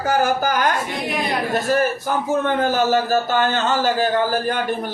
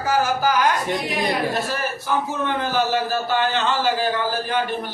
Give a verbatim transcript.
रहता है, जैसे शामपुर में मेला लग जाता है, यहाँ लगेगा, ललियाडीह में